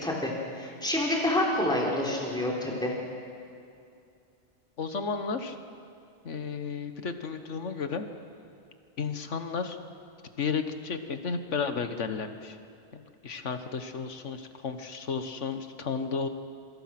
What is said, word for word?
Tabii. Şimdi daha kolay ulaşılıyor tabii. O zamanlar ee, bir de duyduğuma göre insanlar işte bir yere gideceklerinde hep beraber giderlermiş. Yani iş arkadaşı olsun, işte komşusu olsun, işte tanıdığı